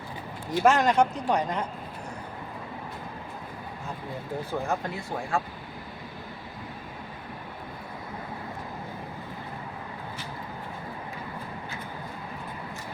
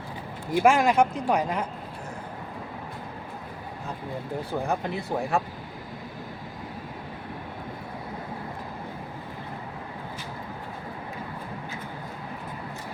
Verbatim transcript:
มีบ้างนะครับนิดหน่อยนะฮะภาพรวมโดยสวยครับคันนี้สวยครับ